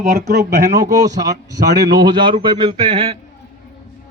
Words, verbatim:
वर्करों बहनों को साढ़े नौ हजार रुपए मिलते हैं।